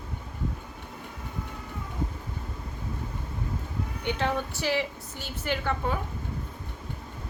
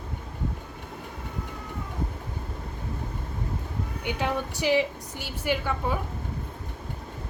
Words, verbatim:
এটা হচ্ছে স্লিভসের কাপড়,